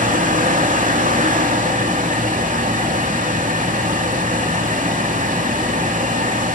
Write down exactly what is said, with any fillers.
(no speech)